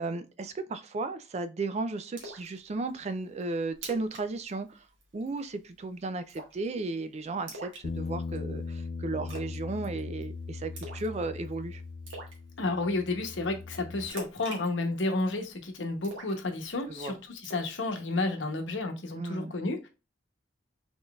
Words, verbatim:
Hem, est-ce que parfois ça dérange ceux qui justement traînent heu, tiennent aux traditions? Ou c'est plutôt bien accepté et les gens acceptent de voir que que leur région et et sa culture, heu, évoluent? Alors oui, au début, c'est vrai que ça peut surprendre, hein, ou même déranger ceux qui tiennent beaucoup aux traditions, Je vois. surtout si ça change l'image d'un objet, hein, qu'ils ont toujours Mmh. connu.